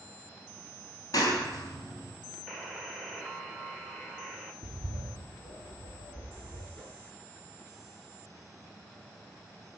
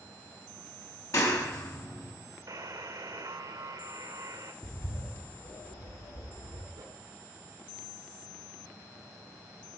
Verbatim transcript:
(no speech)